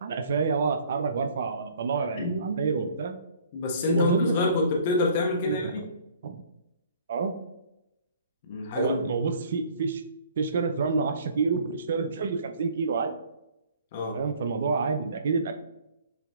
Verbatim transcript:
لا كفايه اه اتحرك وارفع اطلع عماير وبتاع. بس انت وانت واظن صغير كنت بتقدر تعمل كده يعني؟ اه مم، حاجه هو ما هو بص، في في ش- في شكاره رمل عشرة كيلو، في شكاره رمل خمسين كيلو عادي. اه. فاهم؟ فالموضوع عادي، اكيد